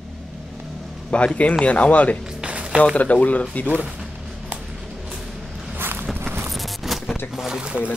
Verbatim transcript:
Bahadi kayaknya mendingan awal deh. Jauh terada ular tidur. Kita cek Bahadi di toilet.